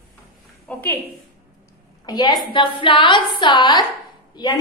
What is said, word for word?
Okay. Yes, the flags are